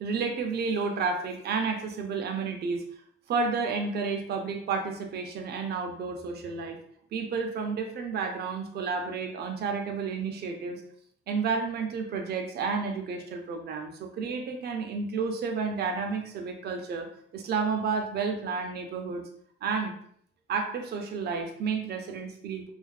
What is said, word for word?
relatively low traffic, and accessible amenities further encourage public participation and outdoor social life. People from different backgrounds collaborate on charitable initiatives, environmental projects, and educational programs. So, creating an inclusive and dynamic civic culture, Islamabad's well planned neighborhoods and active social life make residents feel